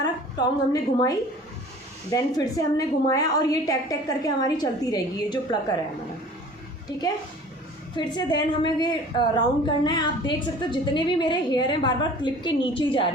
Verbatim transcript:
टोंग हमने घुमाई, देन फिर से हमने घुमाया और ये टैक टैक करके हमारी चलती रहेगी, ये जो प्लकर है हमारा, ठीक है। फिर से देन हमें ये राउंड करना है। आप देख सकते हो जितने भी मेरे हेयर हैं बार बार क्लिप के नीचे ही जा रहे हैं।